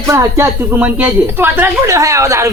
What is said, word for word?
પણ હચ્ચા ચૂક મન કેજે તો અતરા જ પડ્યો હે આવો દારૂ